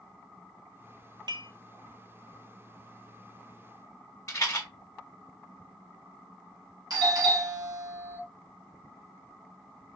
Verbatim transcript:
(no speech)